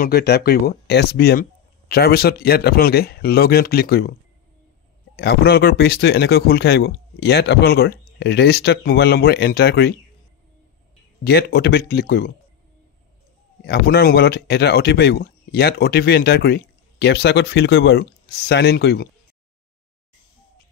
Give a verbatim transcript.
গৈ টাইপ কৰিব S B M তাৰ পিছত ইয়াত আপোনালোকে লগইনত ক্লিক কৰিব আপোনালোকৰ পেজটো এনেকৈ খুল খাইব ইয়াত আপোনালোকৰ ৰেজিষ্টাৰ্ড মোবাইল নম্বৰ এন্টাৰ কৰি gate O T P click কৰিব আপোনাৰ মোবাইলত এটা O T P আহিব ইয়াত O T P এন্টাৰ কৰি ক্যাপচা কোড ফিল কৰিব আৰু সাইন ইন কৰিব